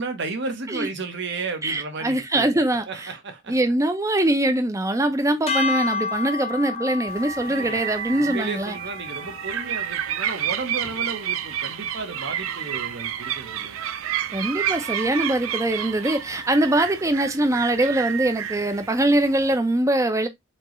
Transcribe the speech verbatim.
நான் டைவர்ஸுக்கு வழி சொல்றியே அப்படின்ற மாரி அது இருக்கு. அதுதான். "என்னம்மா நீ?" அப்படின்னு. "நான்லாம் அப்படிதான்ப்பா பண்ணுவேன். நான் அப்படி பண்ணதுக்கு அப்புறம் தான் இப்பலாம் என்ன எதுவுமே சொல்றது கிடையாது." அப்படின்னு உண்மையிலேயே சொன்னாங்களா. சொல்லணும்னா நீங்க ரொம்ப பொறுமையா இருந்திருக்கீங்க. ஆனா உடம்பு அளவுல உங்களுக்கு கண்டிப்பா அது பாதிப்புகள் குடுக்குறது இல்லையா? கண்டிப்பா. சரியான பாதிப்பு தான் இருந்தது. அந்த பாதிப்பு என்னாச்சுன்னா, நாளடைவுல வந்து எனக்கு அந்த பகல் நேரங்கள்ல ரொம்ப வேலை